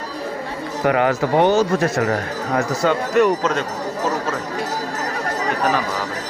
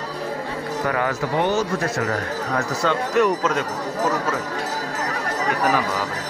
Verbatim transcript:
पर आज तो बहुत कुछ चल रहा है। आज तो सब पे ऊपर देखो, ऊपर ऊपर है, कितना भाव है।